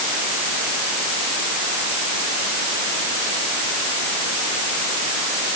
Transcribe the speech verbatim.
(no speech)